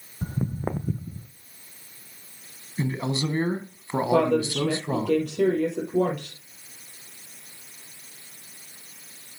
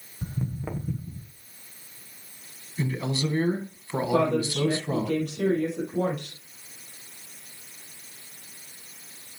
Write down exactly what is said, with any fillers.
And Elzevir, for all Father, he was so strong. Father, the snake became serious at once.